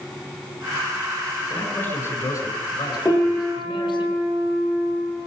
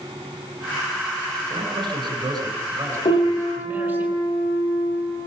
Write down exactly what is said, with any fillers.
One question to Joseph, Vice President, is may I see